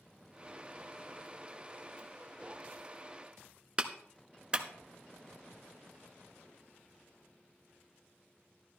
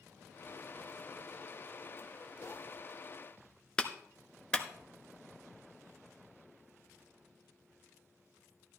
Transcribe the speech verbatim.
(no speech)